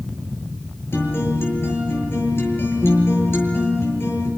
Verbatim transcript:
(no speech)